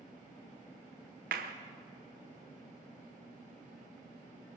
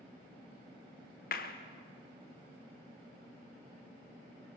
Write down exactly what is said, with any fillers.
(no speech)